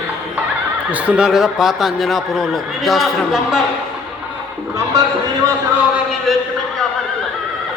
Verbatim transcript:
చూస్తున్నారు కదా పాత అంజనాపురంలో వృద్ధాశ్రమం.